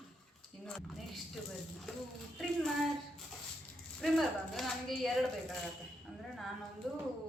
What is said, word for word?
ಇನ್ನು ನೆಕ್ಸ್ಟ್ ಬಂದು trimmer trimmer ಬಂದು ನನಗೆ ಎರಡು ಬೇಕಾಗತ್ತೆ. ಅಂದರೆ ನಾನೊಂದು